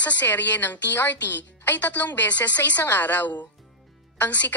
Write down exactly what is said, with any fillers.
sa serye ng T R T ay tatlong beses sa isang araw. Ang sikat